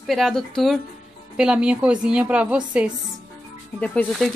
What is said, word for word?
Esperado tour pela minha cozinha para vocês. Depois eu tenho